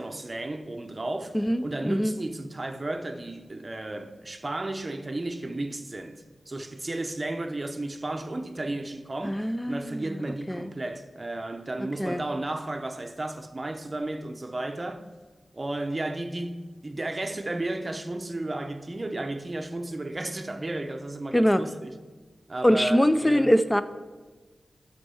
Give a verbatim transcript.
noch Slang obendrauf mhm. und dann mhm. nutzen die zum Teil Wörter, die äh, Spanisch und Italienisch gemixt sind. So spezielle Slangwörter, die aus dem Spanischen und Italienischen kommen ah, und dann verliert man okay. die komplett. Äh, und dann okay. muss man dauernd nachfragen, was heißt das, was meinst du damit und so weiter. Und ja, die, die, die, der Rest Südamerikas schmunzelt über Argentinien und die Argentinier schmunzeln über den Rest Südamerikas. Das ist immer genau. ganz lustig. Aber, und Schmunzeln äh, ist da